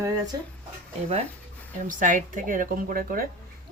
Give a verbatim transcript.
হয়ে গেছে। এবার এরকম সাইড থেকে এরকম করে করে